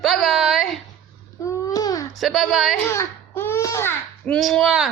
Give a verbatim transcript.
Bye bye. Say bye bye. Mwah.